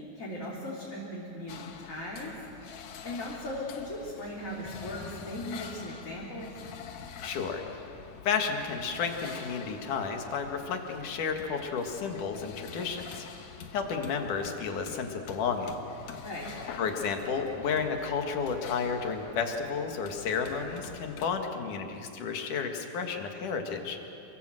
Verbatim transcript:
Can it also strengthen community ties? And also, could you explain how this works? Maybe give some examples? Sure. Fashion can strengthen community ties by reflecting shared cultural symbols and traditions, helping members feel a sense of belonging. Right. For example, wearing a cultural attire during festivals or ceremonies can bond communities through a shared expression of heritage.